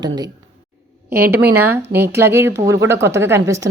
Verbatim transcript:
ఉంటుంది. ఏంటి మీనా, నీకులాగే ఈ పువ్వులు కూడా కొత్తగా కనిపిస్తున్నాయి.